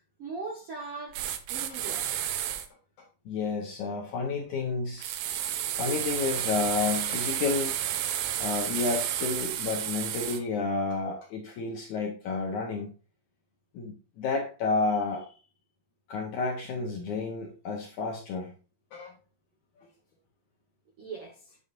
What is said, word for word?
Most are meaningless. Yes, uh, funny things. Funny thing is, uh, physical, uh, we are still, but mentally, uh, it feels like uh, running. That uh, contractions drain us faster. Yes.